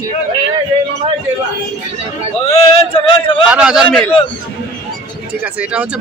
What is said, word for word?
বারো হাজার মিল। ঠিক আছে, এটা হচ্ছে